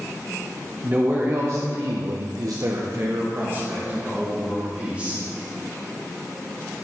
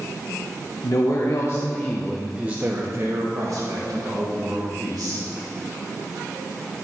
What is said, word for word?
Nowhere else in England is there a fairer prospect of hope or peace.